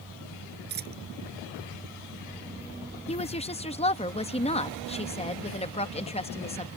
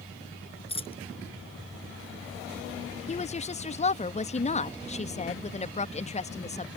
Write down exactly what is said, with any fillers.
He was your sister's lover, was he not? She said, with an abrupt interest in the subject.